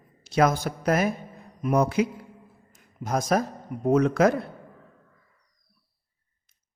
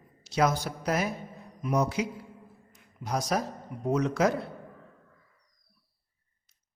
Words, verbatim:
क्या हो सकता है? मौखिक भाषा बोलकर